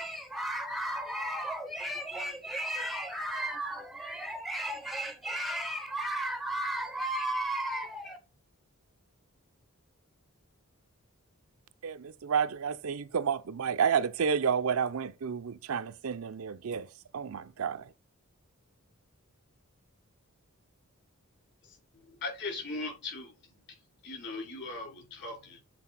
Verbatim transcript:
Mister Roderick, I seen you come off the mic. I got to tell y'all what I went through with trying to send them their gifts. Oh, my God. I just want to, you know, you all were talking